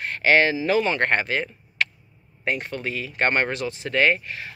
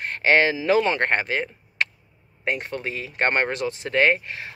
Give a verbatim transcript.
and no longer have it. Thankfully, got my results today.